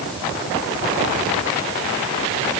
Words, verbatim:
(no speech)